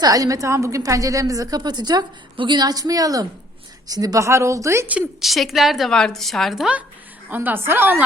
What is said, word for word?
Ali Metehan bugün pencerelerimizi kapatacak. Bugün açmayalım. Şimdi bahar olduğu için çiçekler de var dışarıda. Ondan sonra onlar